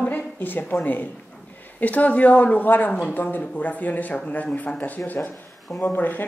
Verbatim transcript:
nombre y se pone él. Esto dio lugar a un montón de elucubraciones, algunas muy fantasiosas, como por ejemplo